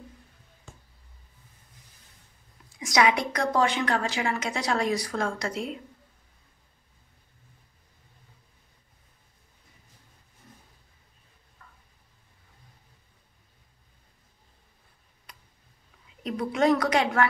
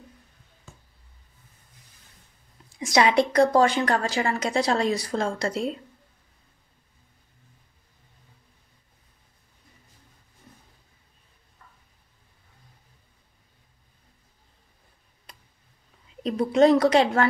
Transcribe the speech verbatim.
Static portion cover చేయడానికి అయితే చాలా యూస్ఫుల్ అవుతుంది. ఈ బుక్లో ఇంకొక అడ్వాంటేజ్